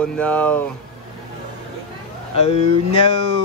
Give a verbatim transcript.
Oh no. Oh no.